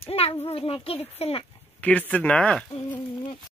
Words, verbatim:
కిడుస్తున్నా కిడుస్తున్నా